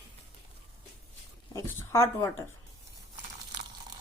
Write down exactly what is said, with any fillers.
Next, hot water.